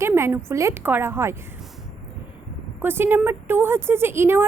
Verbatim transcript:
মানুষকে ম্যানিপুলেট করা হয়। কোশ্চেন নাম্বার টু হচ্ছে যে ইন আওয়ার